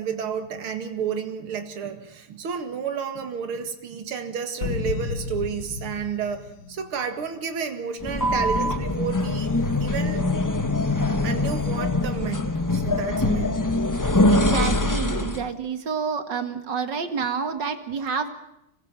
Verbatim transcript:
without any boring lecturer. So no longer moral speech and just relatable stories. And uh, so cartoon give emotional intelligence before we even uh, knew what the meant. So that's it. Exactly, exactly. So, um, all right, now that we have